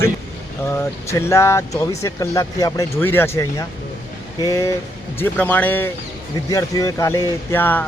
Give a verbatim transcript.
છેલ્લા ચોવીસેક કલાકથી આપણે જોઈ રહ્યા છીએ અહીંયા કે જે પ્રમાણે વિદ્યાર્થીઓએ કાલે ત્યાં